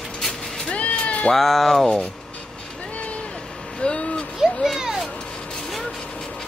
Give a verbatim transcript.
Boo. Wow. Boo. Boo. You boo.